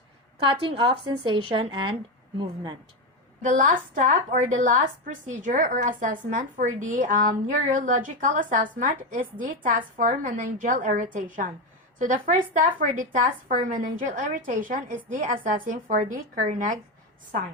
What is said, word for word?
cutting off sensation and movement. The last step or the last procedure or assessment for the um, neurological assessment is the test for meningeal irritation. So the first step for the test for meningeal irritation is the assessing for the Kernig sign.